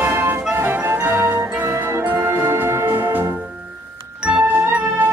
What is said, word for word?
(no speech)